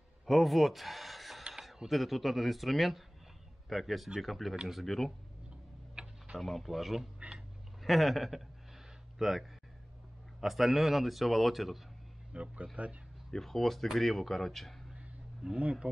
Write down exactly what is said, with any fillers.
Вот. Вот этот вот этот инструмент. Так, я себе комплект один заберу. Тамам положу. Так. Остальное надо все волоть этот. Обкатать. И в хвост и гриву, короче. Ну,